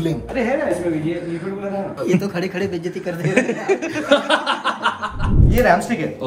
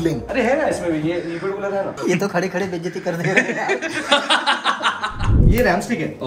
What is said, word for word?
अरे है ना इसमें भी ये लिक्विड कूलर है ना। ये तो खड़े खड़े बेइज्जती कर दे रहे हैं। ये रैम स्टिक है।